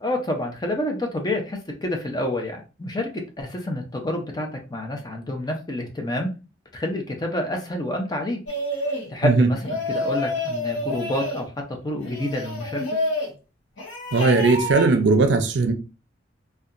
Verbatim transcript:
آه طبعًا، خلي بالك ده طبيعي تحس بكده في الأول يعني، مشاركة أساسًا التجارب بتاعتك مع ناس عندهم نفس الاهتمام بتخلّي الكتابة أسهل وأمتع ليك. تحب اهم. مثلًا كده أقول لك عن جروبات أو حتى طرق جديدة للمشاركة؟ آه، يا ريت فعلًا الجروبات على السوشيال